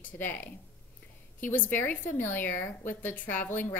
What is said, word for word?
today. He was very familiar with the traveling